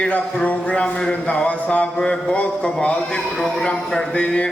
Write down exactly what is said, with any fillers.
ਜਿਹੜਾ ਪ੍ਰੋਗਰਾਮ ਰੰਧਾਵਾ ਸਾਹਿਬ ਬਹੁਤ ਕਮਾਲ ਦੇ ਪ੍ਰੋਗਰਾਮ ਕਰਦੇ ਨੇ।